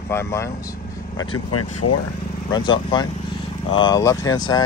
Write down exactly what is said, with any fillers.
Five miles. My two point four runs out fine. Uh, left hand side.